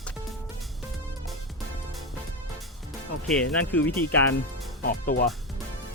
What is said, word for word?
โอเคนั่นคือวิธีการออกตัว